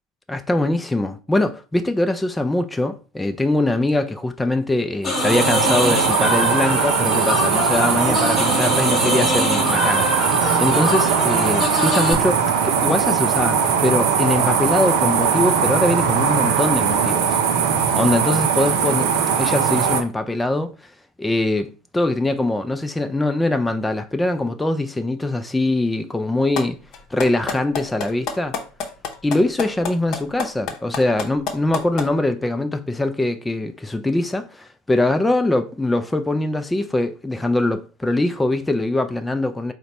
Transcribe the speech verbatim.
Ah, está buenísimo. Bueno, viste que ahora se usa mucho. Eh, tengo una amiga que justamente eh, se había cansado de su pared blanca, pero ¿qué pasa? No se daba mañana para pintarla y no quería hacer una cara. Entonces eh, se usa mucho, que igual ya se usaba, pero en empapelado con motivos, pero ahora viene con un montón de motivos. Onda, entonces podés poner, ella se hizo un empapelado, eh, todo que tenía como, no sé si era- no, no eran mandalas, pero eran como todos diseñitos así, como muy relajantes a la vista. Y lo hizo ella misma en su casa. O sea, no, no me acuerdo el nombre del pegamento especial que, que- que se utiliza, pero agarró, lo, lo fue poniendo así, fue dejándolo prolijo, ¿viste? Lo iba aplanando con